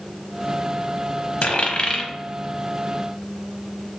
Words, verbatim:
(no speech)